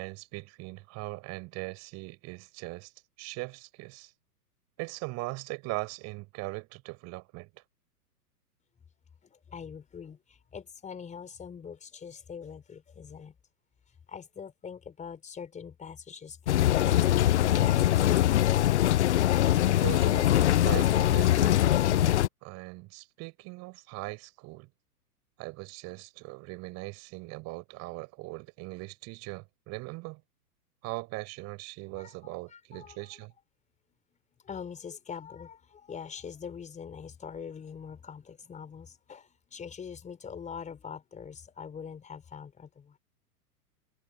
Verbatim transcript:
And between her and Darcy is just chef's kiss. It's a masterclass in character development. I agree. It's funny how some books just stay with you, isn't it? I still think about certain passages from And speaking of high school, I was just uh, reminiscing about our old English teacher. Remember how passionate she was about literature? Oh, missus Gable. Yeah, she's the reason I started reading more complex novels. She introduced me to a lot of authors I wouldn't have found otherwise.